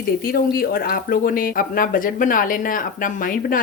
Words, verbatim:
देती रहूंगी और आप लोगों ने अपना बजट बना लेना है, अपना माइंड बना